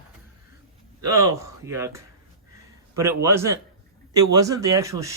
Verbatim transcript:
Oh, yuck. But it wasn't, it wasn't the actual